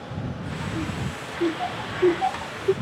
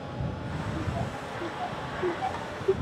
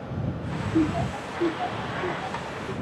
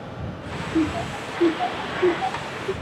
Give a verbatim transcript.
(no speech)